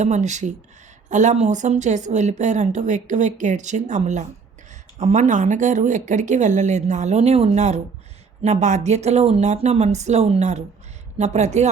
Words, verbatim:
మనిషి అలా మోసం చేసి వెళ్ళిపోయారంటూ వెక్కి వెక్కి ఏడ్చింది అమల. అమ్మ, నాన్నగారు ఎక్కడికి వెళ్ళలేదు, నాలోనే ఉన్నారు, నా బాధ్యతలో ఉన్నారు, నా మనసులో ఉన్నారు. నా ప్రతి